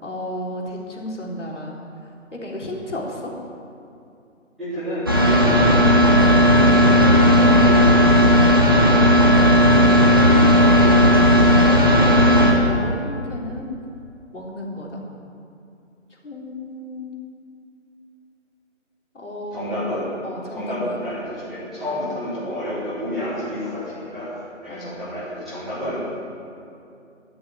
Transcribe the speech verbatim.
어, 대충 쏜다라. 그러니까 이거 힌트 없어? 힌트는 힌트는 먹는 거다. 총. 어, 정답은 어, 정답은 정답은? 알려줄게. 처음부터는 조금 어려우니까 몸이 안 풀릴 것 같으니까 내가 정답을 알려줄게. 정답은